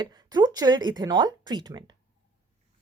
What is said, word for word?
through chilled ethanol treatment.